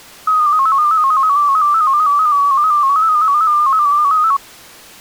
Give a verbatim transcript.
(no speech)